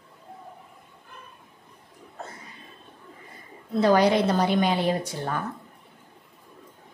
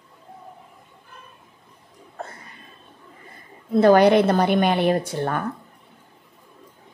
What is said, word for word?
இந்த ஒயரை இந்த மாதிரி மேலேயே வச்சிடலாம்.